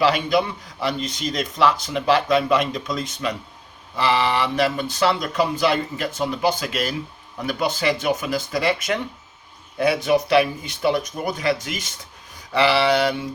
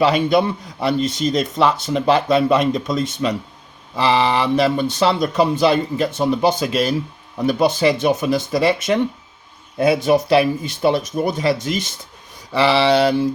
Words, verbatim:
behind them, and you see their flats in the background behind the policeman. And then when Sandra comes out and gets on the bus again, and the bus heads off in this direction, it heads off down East Dulwich Road, heads east, and